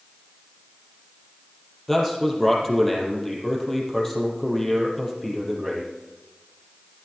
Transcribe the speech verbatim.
Thus was brought to an end the earthly personal career of Peter the Great.